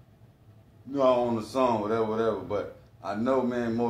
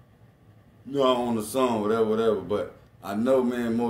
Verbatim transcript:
you know, on the song, whatever, whatever. But I know, man, most